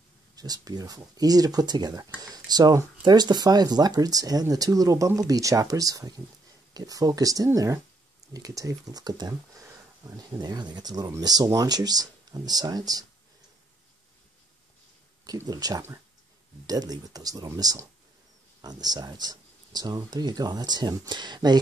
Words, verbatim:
Just beautiful. Easy to put together. So there's the five leopards and the two little bumblebee choppers. If I can get focused in there, you can take a look at them. On here they are. They got the little missile launchers on the sides. Cute little chopper. Deadly with those little missile on the sides. So there you go. That's him. Now you